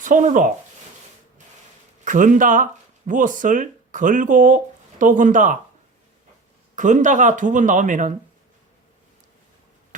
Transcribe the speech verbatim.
손으로 건다, 무엇을 걸고 또 건다. 건다가 두 번 나오면은